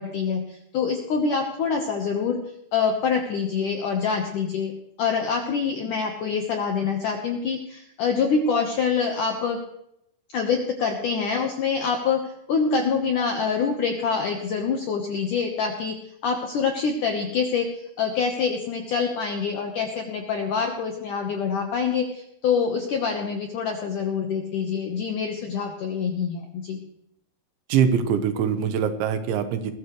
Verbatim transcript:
पड़ती है। तो इसको भी आप थोड़ा-सा ज़रूर अ, परख लीजिए और जाँच लीजिए। और आखिरी मैं आपको ये सलाह देना चाहती हूँ कि अ, जो भी कौशल आप अ, वित्त करते हैं, उसमें आप उन कदमों की ना अ, रूपरेखा एक ज़रूर सोच लीजिए ताकि आप सुरक्षित तरीके से अ, कैसे इसमें चल पाएँगे और कैसे अपने परिवार को इसमें आगे बढ़ा पाएँगे, तो उसके बारे में भी थोड़ा-सा ज़रूर देख लीजिए। जी, मेरे सुझाव तो यही हैं। जी। जी, बिल्कुल, बिल्कुल। मुझे लगता है कि आपने जित